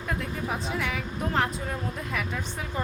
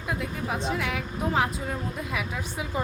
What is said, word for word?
দেখতে পাচ্ছেন একদম আঁচলের মধ্যে হ্যাটার্সের